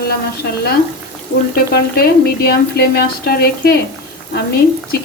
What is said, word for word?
মাশাআল্লাহ উল্টে পাল্টে মিডিয়াম ফ্লেমে আঁচটা রেখে আমি